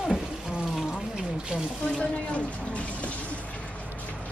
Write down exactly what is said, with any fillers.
Oh, ano yun? Kwento na yun.